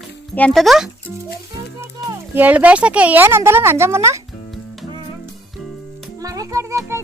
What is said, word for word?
ಎಂತದು ಎಳ್ಬೇಸಕ್ಕೆ ಏನಂದಲ್ಲ ನಂಜಮ್ಮನ